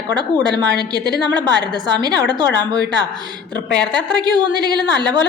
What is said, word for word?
കൂടെ കൂടൽമാണിക്യത്തിൽ നമ്മളെ ഭരതസ്വാമിനെ അവിടെ തൊഴാൻ പോയിട്ടാ. തൃപ്പേരത്തെ എത്ര ക്യൂ ഒന്നുമില്ലെങ്കിലും നല്ലപോലെ